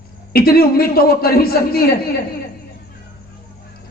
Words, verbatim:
इतनी उम्मीद तो वो कर ही सकती है।